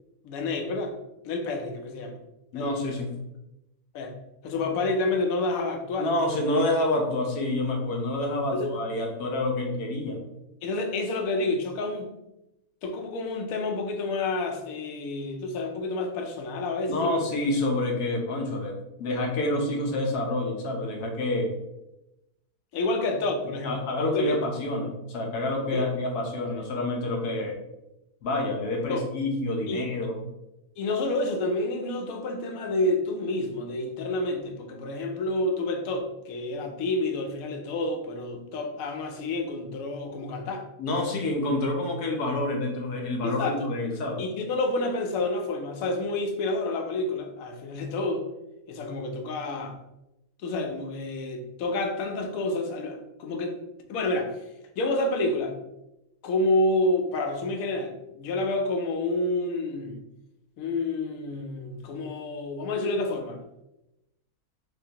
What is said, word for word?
The Neighbor, del Perry, creo que se llama. No, sí, sí. Eh, su papá directamente no lo dejaba actuar. No, si no lo dejaba actuar, sí, yo me acuerdo, no lo dejaba actuar y actuar era lo que él quería. Entonces, eso es lo que digo, choca un, toca como un tema un poquito más, eh, tú sabes, un poquito más personal a veces. No, sí, sobre que, concho, dejar que los hijos se desarrollen, ¿sabes? Dejar que... Igual que el top, por ejemplo. Haga lo que le apasione, o sea, que haga lo que le apasione, no solamente lo que vaya, le dé prestigio, dinero. Y no solo eso, también incluso topa el tema de tú mismo, de internamente, porque por ejemplo tuve Top, que era tímido al final de todo, pero Top aún así encontró como cantar. No, sí, encontró como que el valor dentro de él, el valor Exacto. dentro de él, ¿sabes? Y tú no lo pones a pensar de una forma, o sea, es muy inspiradora la película, al final de todo, o sea, como que toca, tú sabes, como que toca tantas cosas, como que, bueno, mira, yo veo esa película como, para resumir en general, yo la veo como un Mm, como, vamos a decirlo de esta forma,